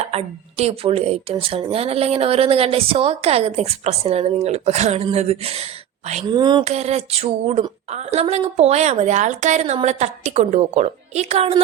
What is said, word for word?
അടിപൊളി ഐറ്റംസാണ്. ഞാനെല്ലാം ഇങ്ങനെ ഓരോന്ന് കണ്ട് ഷോക്കാകുന്ന എക്സ്പ്രഷനാണ് നിങ്ങളിപ്പോൾ കാണുന്നത്. ഭയങ്കര ചൂടും. നമ്മളങ്ങ് പോയാൽ മതി, ആൾക്കാർ നമ്മളെ തട്ടിക്കൊണ്ടു പോയിക്കോളും. ഈ കാണുന്ന